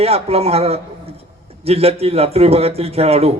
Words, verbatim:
आपला महाराष्ट्र जिल्ह्यातील लातूर विभागातील खेळाडू